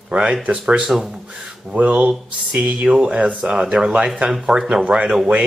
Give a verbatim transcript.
right? This person will see you as uh, their lifetime partner right away.